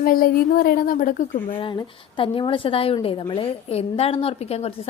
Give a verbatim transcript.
വെള്ളരി എന്ന് പറയുന്നത് നമ്മുടെ കുക്കുമ്പറാണ്. തന്നെ മുളച്ചതായതുകൊണ്ടേ നമ്മൾ എന്താണെന്ന് ഉറപ്പിക്കാൻ കുറച്ച്